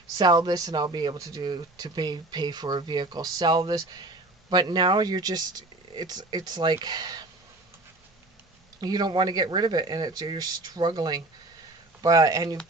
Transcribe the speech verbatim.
sell this and I'll be able to do to pay pay for a vehicle, sell this. But now you're just, it's it's like you don't want to get rid of it, and it's you're struggling. But and you've